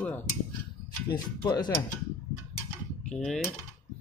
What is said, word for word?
Spin spot asal. Okey.